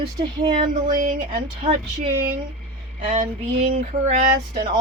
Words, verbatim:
used to handling and touching and being caressed and all